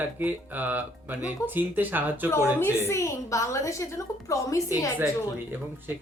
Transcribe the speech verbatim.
তাকে মানে চিনতে সাহায্য করেছে, প্রমিসিং, বাংলাদেশের জন্য খুব প্রমিসিং একজন, এবং